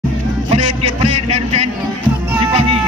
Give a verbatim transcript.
parade के parade adjutant सिपाही